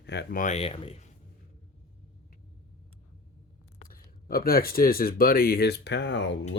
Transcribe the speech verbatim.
at Miami. Up next is his buddy, his pal,